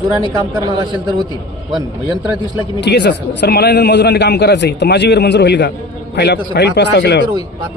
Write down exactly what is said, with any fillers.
मजुरांनी काम करणार असेल तर होतील, पण यंत्र दिसलं की मी ठीक आहे सर. सर मला मजुरांनी काम करायचंय तर माझी वेळ मंजूर होईल का? फाईल फाईल प्रस्ताव केल्यावर